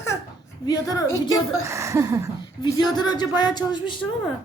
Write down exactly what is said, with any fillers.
Videodan, videodan, videodan önce bayağı çalışmıştım ama